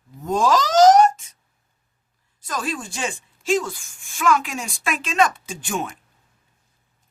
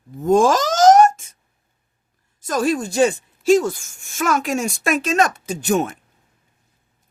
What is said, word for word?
What? So he was just, he was flunking and stinking up the joint.